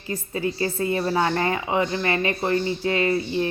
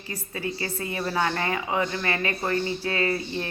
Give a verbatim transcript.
किस तरीके से ये बनाना है। और मैंने कोई नीचे ये